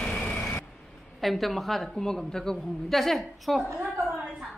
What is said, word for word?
em tao mà khai thật cũng mà cầm theo câu hồng người ta xem so